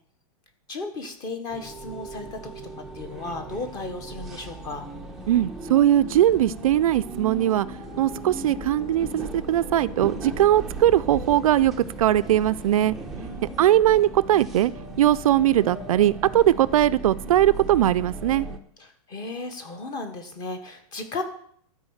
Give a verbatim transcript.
準備していない質問をされた時とかっていうのは、どう対応するんでしょうか？うん、そういう準備していない質問には、もう少し考えさせてくださいと時間を作る方法がよく使われていますね。で、曖昧に答えて様子を見るだったり、後で答えると伝えることもありますね。へえ、そうなんですね。時間